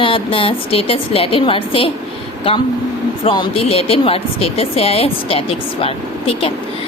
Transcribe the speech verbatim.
uh, status Latin word से come from the Latin word status से आया statics word, ठीक है।